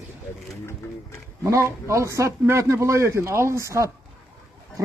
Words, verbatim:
Мынау алғыс хаттың мәтіні былай екен. Алғыс хат.